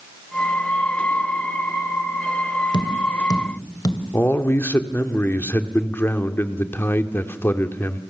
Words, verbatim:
All recent memories had been drowned in the tide that flooded him.